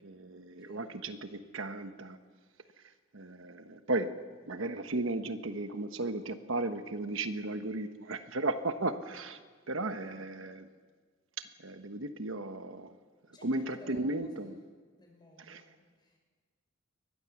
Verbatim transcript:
eh, o anche gente che canta. Eh, poi magari alla fine è gente che come al solito ti appare perché lo decide l'algoritmo, eh, però, però è, eh, devo dirti io come C'è di bello intrattenimento. comunque nel mondo.